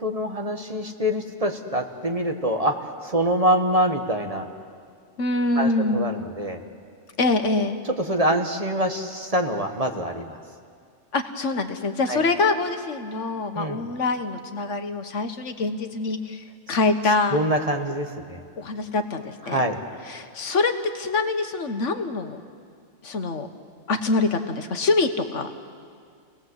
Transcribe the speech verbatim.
当の話している人たちと会ってみると、あ、そのまんまみたいなうー感触があるん。ので、ええええ。ちょっとそれで安心はしたのはまずあります。あ、そうなんですね。じゃ、はい。それがご自身の、ま、オンうん。ラインの繋がりを最初に現実に変えそんたな感じですね。お話だったんですね。はい。それってちなみにその何の、その集まりだったんですか？趣味とか